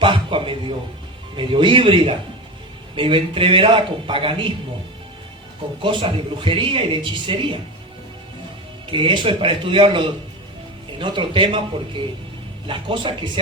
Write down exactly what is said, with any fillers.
Pascua medio, medio híbrida, medio entreverada con paganismo, con cosas de brujería y de hechicería. Que eso es para estudiarlo en otro tema, porque las cosas que se